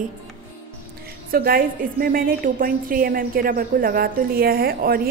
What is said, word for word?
so guys इसमें मैंने two point three M M के रबर को लगा तो लिया है और ये